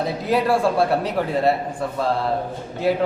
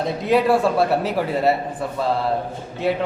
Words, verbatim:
ಅದೇ ಥಿಯೇಟ್ರ್ ಸ್ವಲ್ಪ ಕಮ್ಮಿ ಕೊಟ್ಟಿದ್ದಾರೆ, ಸ್ವಲ್ಪ ಥಿಯೇಟ್ರ್